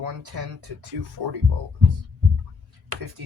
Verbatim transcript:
one ten to two forty volts. fifty